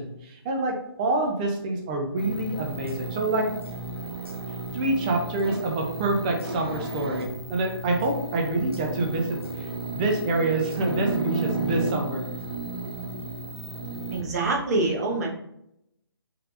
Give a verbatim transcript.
And like all these things are really amazing. So like three chapters of a perfect summer story. And then I hope I really get to visit these areas, these beaches this summer. Exactly. Oh my